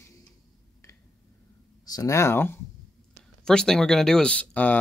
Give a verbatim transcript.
So now, first thing we're going to do is uh,